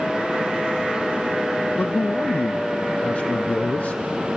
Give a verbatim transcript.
But who are you? Asked Rodriguez.